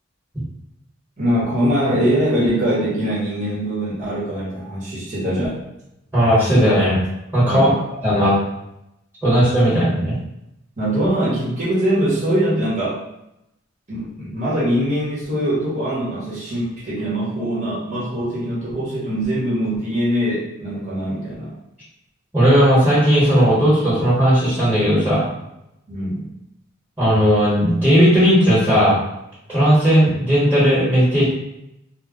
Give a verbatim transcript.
まあ、この前 エーアイ が理解できない人間の部分あるかなみたいな話してたじゃん。ああ、してたね。まあ、顔うん。あの、相談しろみたいなね。まあ、どうなの結局全部そういうのってなんか、んまだ人間にそういうとこあんのかなそういう神秘的な魔法な、魔法的なとこ、それとも全部もう ディーエヌエー なのかなみたいな。俺がもう最近その弟とその話したんだけどさ、うん。あの、デイビッド・リンチのさ、トランセンデンタルメディテ